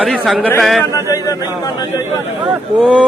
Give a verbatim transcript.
ਸਾਰੀ ਸੰਗਤ ਹੈ ਉਹ